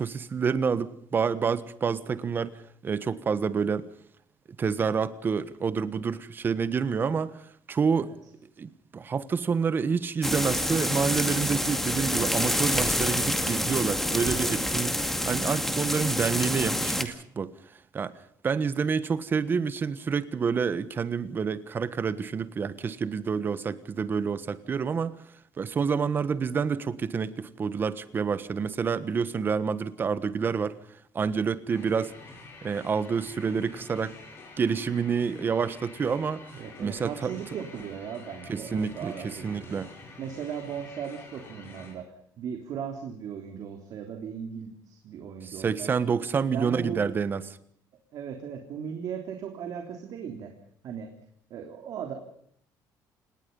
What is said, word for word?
sosislilerini alıp ba- bazı bazı takımlar e, çok fazla böyle tezahürattır, odur budur şeyine girmiyor ama çoğu hafta sonları hiç izlemezse mahallelerindeki dediğim gibi amatör maçlara gidip izliyorlar. Böyle bir etkinlik. Hani artık onların benliğine yapışmış futbol. Ya ben izlemeyi çok sevdiğim için sürekli böyle kendim böyle kara kara düşünüp ya keşke biz de öyle olsak, biz de böyle olsak diyorum ama son zamanlarda bizden de çok yetenekli futbolcular çıkmaya başladı. Mesela biliyorsun Real Madrid'de Arda Güler var. Ancelotti biraz e, aldığı süreleri kısarak gelişimini yavaşlatıyor ama Evet, evet. mesela ta- Haksızlık ta- yapılıyor ya bence biraz kesinlikle Arda Güler'e. kesinlikle. Mesela bonservis bakımından da bir Fransız bir oyuncu olsa ya da bir İngiliz bir oyuncu olsaydı. seksen doksan milyona Yani bu giderdi en az. evet evet bu milliyete çok alakası değil de hani e, o adam